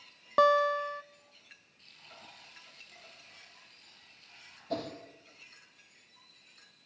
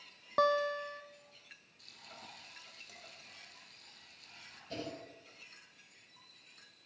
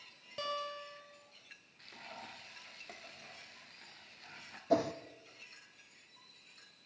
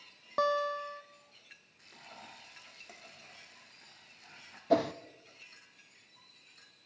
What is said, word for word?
(no speech)